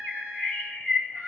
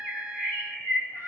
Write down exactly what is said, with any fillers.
(no speech)